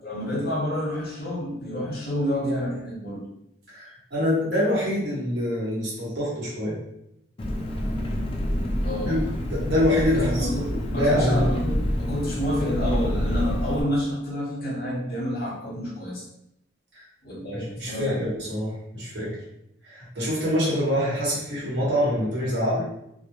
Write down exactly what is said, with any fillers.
لما بيطلع بره يروح الشغل بيروح الشغل يقعد يعمل هناك برضه. انا ده الوحيد اللي اللي استلطفته شويه. اه. ده, ده الوحيد اللي انا حسيت ما لايق كنتش عليه. ما كنتش موافق الاول، لان انا اول مشهد طلع فيه كان قاعد بيعمل حركات مش كويسه، مش مش والكلام ده. فاكر بصراحه، مش فاكر. انت شفت المشهد اللي راح يحاسب فيه في المطعم لما توني زعق له؟